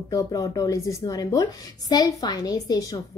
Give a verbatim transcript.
ഓട്ടോപ്രോട്ടോളിസിസ് എന്ന് പറയുമ്പോൾ self ionisation of